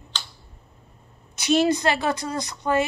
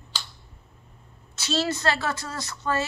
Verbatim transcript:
teens that go to this place.